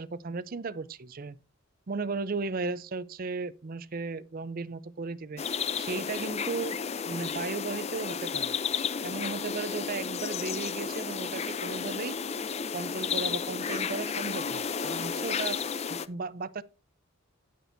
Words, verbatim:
কথা আমরা চিন্তা করছি যে মনে করো যে ওই ভাইরাসটা হচ্ছে মানুষকে জম্বির মতো করে দিবে, সেইটা কিন্তু মানে বায়ুবাহিতও হতে পারে। এমন হতে পারে যে ওটা একবারে বেরিয়ে গেছে এবং ওটাকে কোনোভাবেই কন্ট্রোল করা বা কন্ট্রোল করা সম্ভব না, কারণ হচ্ছে ওটা বাতাস